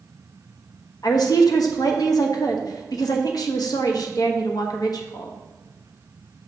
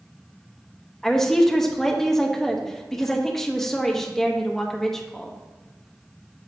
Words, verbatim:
I received her as politely as I could, because I think she was sorry she dared me to walk a ridgepole.